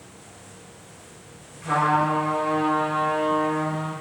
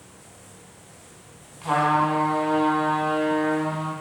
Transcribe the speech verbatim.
(no speech)